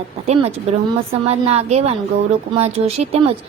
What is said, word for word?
તેમજ બ્રહ્મ સમાજના આગેવાન ગૌરવકુમાર જોશી તેમજ